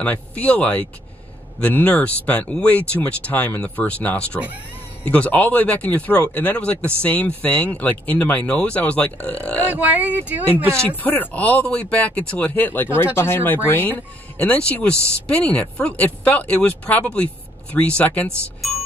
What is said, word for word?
And I feel like the nurse spent way too much time in the first nostril. It goes all the way back in your throat, and then it was like the same thing, like into my nose. I was like, Ugh. like, why are you doing and, this? But she put it all the way back until it hit, like that right behind my brain. brain. And then she was spinning it. For it felt, it was probably three seconds.